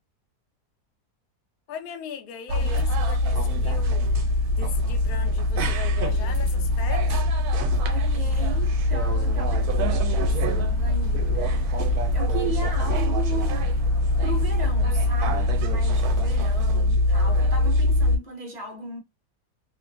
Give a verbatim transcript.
Oi, minha amiga, e aí, você já conseguiu decidir pra onde você vai viajar nessas férias? Eu queria algo pro verão, sabe? Ah, tá aqui no verão e tal. Eu tava pensando em planejar algum